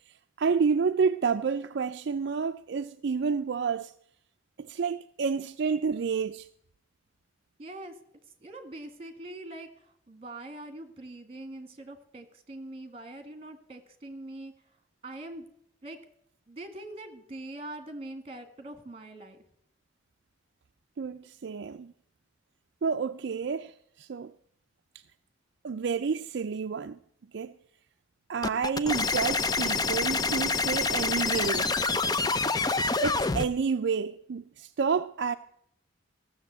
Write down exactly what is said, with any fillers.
And you know, the double question mark is even worse. It's like instant rage. Yes, it's you know basically like, why are you breathing instead of texting me? Why are you not texting me? I am like, they think that they are the main character of my life. Dude, same. No, okay. So, a very silly one. Okay. I judge people who say anyway. It's anyway. Stop